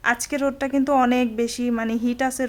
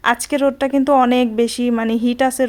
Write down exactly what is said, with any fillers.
আজকে রোদটা কিন্তু অনেক বেশি মানে হিট আছে